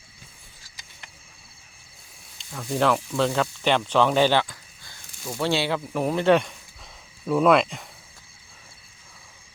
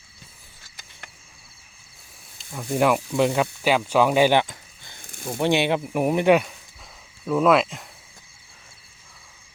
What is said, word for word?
เอาพี่น้องเบิ่งครับแต้มสองได้แล้วหนูพ่อใหญ่ครับหนูไม่ได้รู้หน่อย